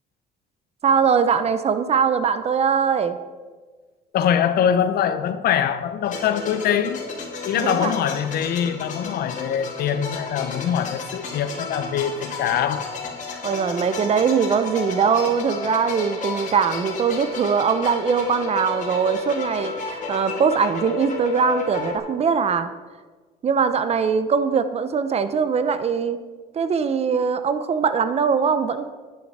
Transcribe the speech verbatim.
Sao rồi, dạo này sống sao rồi bạn tôi ơi? Rồi à, tôi vẫn vậy, vẫn khỏe, vẫn độc thân vui tính. Ý là bà muốn hỏi về gì? Bà muốn hỏi về tiền hay là muốn hỏi về sự nghiệp hay là về tình cảm? Ôi rồi mấy cái đấy thì có gì đâu. Thực ra thì tình cảm thì tôi biết thừa ông đang yêu con nào rồi. Suốt ngày ờ, post ảnh trên Instagram tưởng người ta không biết à. Nhưng mà dạo này công việc vẫn suôn sẻ chứ, với lại cái gì ông không bận lắm đâu đúng không? Vẫn